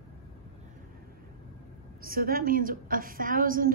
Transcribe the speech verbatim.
So that means a thousand